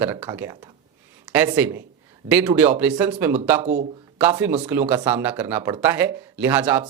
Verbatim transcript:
रखा गया था। ऐसे में डे टू डे ऑपरेशंस में मुद्दा को काफी मुश्किलों का सामना करना पड़ता है। लिहाजा आप